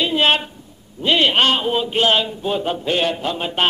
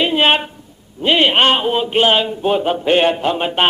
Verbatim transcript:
nhạc nhĩ a u lần của tập thể thầm ta